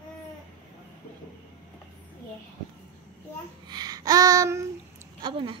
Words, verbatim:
Um, apa nah?